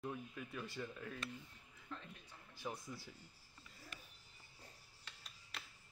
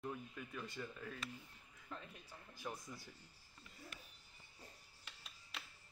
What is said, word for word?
座椅被丢下来而已，小事情。